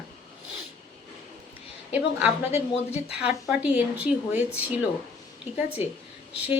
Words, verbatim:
এবং আপনাদের মধ্যে যে থার্ড পার্টি এন্ট্রি হয়েছিল, ঠিক আছে, সেই